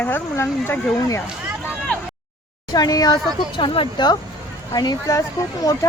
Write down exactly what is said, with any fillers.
घरात मुलांना तुमच्या घेऊन या. आणि असं खूप छान वाटतं आणि प्लस खूप मोठं